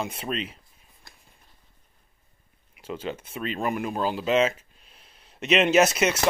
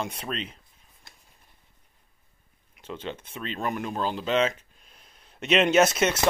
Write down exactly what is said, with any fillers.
on three. So it's got the three Roman numeral on the back. Again, yes kickstop.